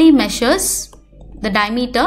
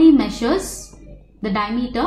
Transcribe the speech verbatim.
measures the diameter